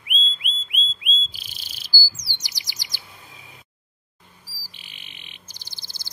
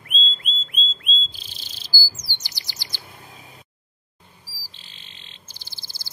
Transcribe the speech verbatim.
(no speech)